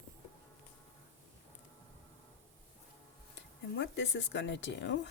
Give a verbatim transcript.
And what this is going to do